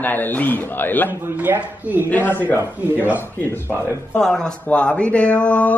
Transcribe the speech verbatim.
näille liilaille. Niinku jää kiitos. Ihan sika. Kiitos. Kiva. Kiitos paljon. Ollaan alkamassa kuvaa video.